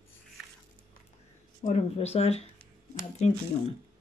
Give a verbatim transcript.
Ora, vou passar a trinta e um.